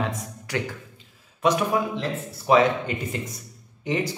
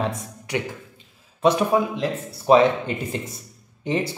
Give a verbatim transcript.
maths trick. First of all, let's square eighty-six. eight